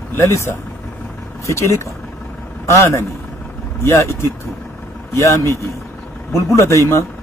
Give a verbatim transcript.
للسا فيشلك آنني يا إتيتو يا ميدي بلبل دايما